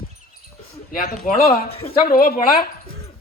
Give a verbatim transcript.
યા તો ભણો ચમ રોવો ભણા